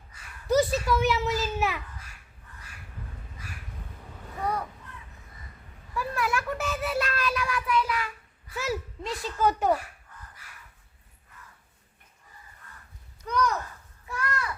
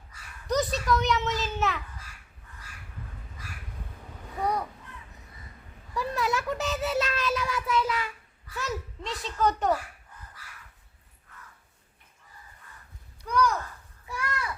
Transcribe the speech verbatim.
तू शिकव या मुलींना. हो, पण मला कुठे येते लिहायला वाचायला? चल मी शिकवतो.